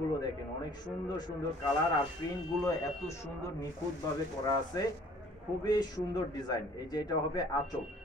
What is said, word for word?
গুলো দেখেন অনেক সুন্দর সুন্দর কালার আর প্রিন্ট গুলো এত সুন্দর নিখুঁত ভাবে করা আছে, খুবই সুন্দর ডিজাইন। এই যে এটা হবে আঁচল।